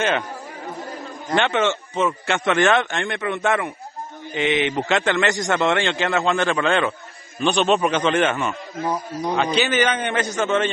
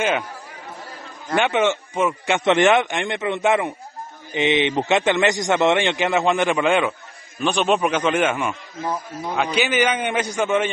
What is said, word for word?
Mira, pero por casualidad, a mí me preguntaron, eh, buscaste al Messi salvadoreño que anda jugando en el Repardero. ¿No sos vos por casualidad? No. No, no. ¿A quién le dirán el Messi salvadoreño?